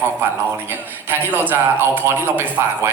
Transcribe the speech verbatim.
ความฝันเราอะไรเงี้ยแทนที่เราจะเอาพรที่เราไปฝากไว้